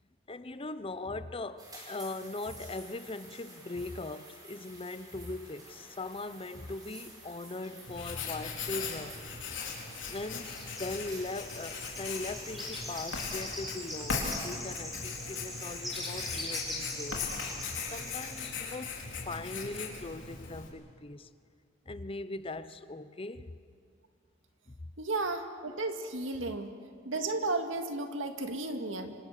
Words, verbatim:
And you know, not uh, uh, not every friendship breakups is meant to be fixed. Some are meant to be honored for what they were, then then left uh, then left in the past where they belong. Reconnecting isn't always about reopening doors. Sometimes it's about finally closing them with peace, and maybe that's okay. Yeah, it is healing. Doesn't always look like reunion.